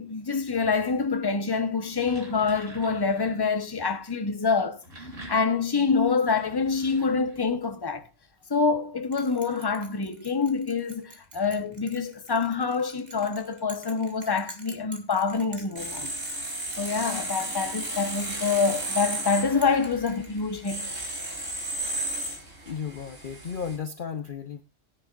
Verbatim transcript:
just realizing the potential and pushing her to a level where she actually deserves, and she knows that even she couldn't think of that. So it was more heartbreaking because uh, because somehow she thought that the person who was actually empowering is no more. So yeah, that that is that was the that that is why it was a huge hit. You got it. You understand really.